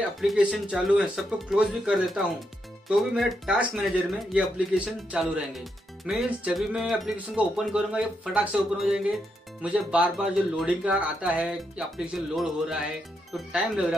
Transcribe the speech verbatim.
Application चालू है, सबको क्लोज भी कर देता हूँ तो भी मेरे टास्क मैनेजर में ये एप्लीकेशन चालू रहेंगे। मीन्स जब भी मैं एप्लीकेशन को ओपन करूंगा ये फटाक से ओपन हो जाएंगे। मुझे बार बार जो लोडिंग का आता है कि एप्लीकेशन लोड हो रहा है तो टाइम लग रहा है